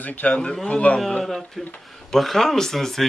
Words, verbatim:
kendi kullandığı. Bakar mısınız?